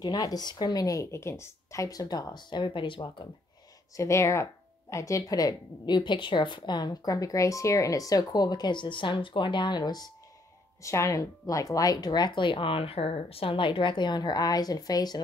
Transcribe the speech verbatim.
do not discriminate against types of dolls. Everybody's welcome. So there, I did put a new picture of um, Grumpy Grace here, and it's so cool because the sun was going down and it was shining like light directly on her, sunlight directly on her eyes and face, and